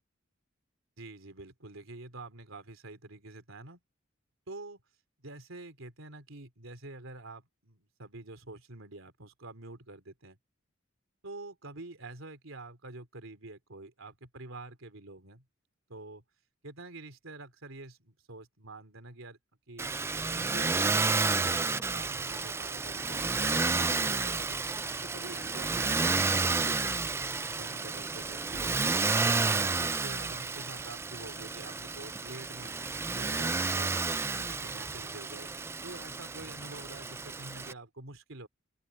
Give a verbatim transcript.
जी, जी, बिल्कुल। देखिए, ये तो आपने काफ़ी सही तरीके से बताया ना। तो जैसे कहते हैं ना कि जैसे अगर आप उम, सभी जो सोशल मीडिया ऐप हैं, उसको आप म्यूट कर देते हैं, तो कभी ऐसा है कि आपका जो करीबी है कोई, आपके परिवार के भी लोग हैं, तो कहते हैं ना कि रिश्तेदार अक्सर ये स सोच मानते हैं ना कि यार कि तो कभी ऐसा भी होता है कि आप सोशल मीडिया पे अपने फ्रेंड को रख देते हैं या आपके जो दोस्त भी हैं उनके साथ आपकी वो जो कि आपने दोस्त डेट में हैं, तो उनको कहीं न कहीं मैसेज भेज रहे हो। तो ऐसा कोई अनुभव रहा है जिससे कहीं न कहीं आपको मुश्किल हो?